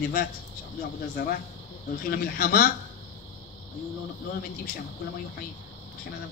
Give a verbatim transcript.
גניבת, שעבדו עבודה זרה, הולכים למלחמה, היו לא, לא מתים שם, כולם היו חיים. לכן אדם